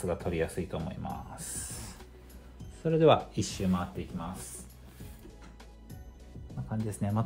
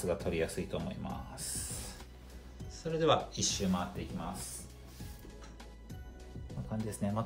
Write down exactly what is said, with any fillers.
が取りやすいと思います。それでは一周回っていきます。こんな感じですね。